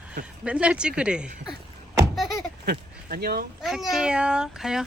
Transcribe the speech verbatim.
맨날 찍으래. 안녕. 갈게요. 가요.